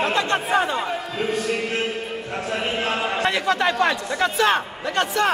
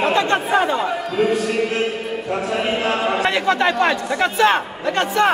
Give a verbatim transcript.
до конца давай! Далеко дай пальцы! До конца! До конца!